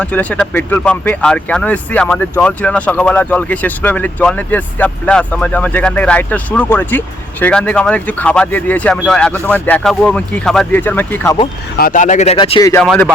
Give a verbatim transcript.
চলে এসে একটা পেট্রোল পাম্পে। আর কেন এসেছি, আমাদের জল ছিল না সকালবেলা, জলকে শেষ করে ফেলি, জল নিতে এসেছি। আর প্লাস আমরা আমরা যেখান থেকে রাইডটা শুরু করেছি সেখান থেকে আমাদের কিছু খাবার দিয়ে দিয়েছে। আমি এখন তোমার দেখাবো এবং কী খাবার দিয়েছে, আমরা কী খাবো। আর তার আগে দেখাচ্ছি এই যে আমাদের